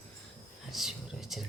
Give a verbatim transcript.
அரிசி ஊற வச்சிருக்கேன்.